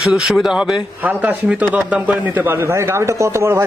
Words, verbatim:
সুযোগ সুবিধা হবে, হালকা সীমিত দরদাম করে নিতে পারবে। ভাই গাড়িটা কত বড় ভাই?